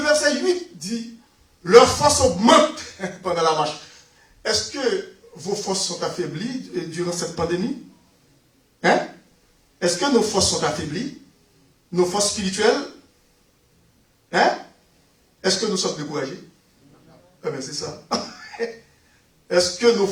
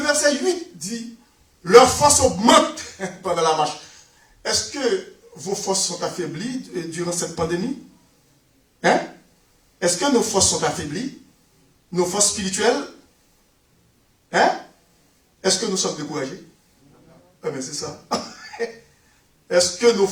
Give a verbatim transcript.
verset huit dit, leur force augmente pendant la marche. Est-ce que vos forces sont affaiblies durant cette pandémie? Hein? Est-ce que nos forces sont affaiblies? Nos forces spirituelles? Hein? Est-ce que nous sommes découragés? Ah ben c'est ça. Est-ce que nos